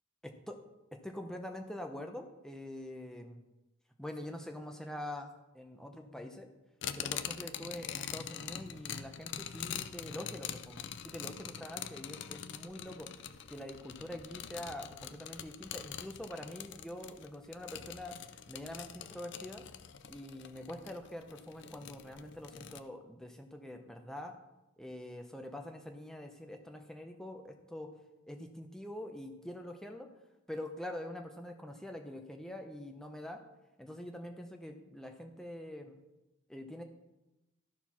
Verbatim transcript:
Esto- estoy completamente de acuerdo. Eh, bueno, yo no sé cómo será en otros países, pero por ejemplo estuve en Estados Unidos y la gente sí te elogia los perfumes, sí te elogia tu fragancia y es, es muy loco que la cultura aquí sea completamente distinta. Incluso para mí, yo me considero una persona medianamente introvertida y me cuesta elogiar perfumes cuando realmente lo siento, de- siento que en verdad eh, sobrepasan esa línea de decir esto no es genérico, esto es distintivo y quiero elogiarlo, pero claro, es una persona desconocida la que elogiaría y no me da. Entonces yo también pienso que la gente eh, tiene